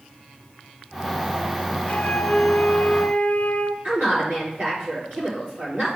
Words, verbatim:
I'm not a manufacturer of chemicals for nothing.